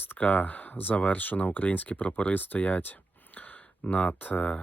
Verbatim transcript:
Завершена, українські прапори стоять над